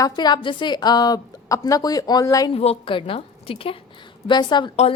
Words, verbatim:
या फिर आप जैसे आ, अपना कोई ऑनलाइन वर्क करना, ठीक है, वैसा ऑनलाइन